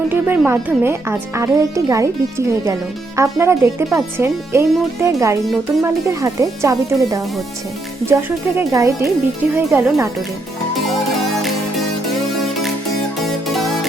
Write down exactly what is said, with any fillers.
ইউটিউবের মাধ্যমে আজ আরও একটি গাড়ি বিক্রি হয়ে গেল। আপনারা দেখতে পাচ্ছেন এই মুহূর্তে গাড়ির নতুন মালিকের হাতে চাবি তুলে দেওয়া হচ্ছে। যশোর থেকে গাড়িটি বিক্রি হয়ে গেল নাটোরে।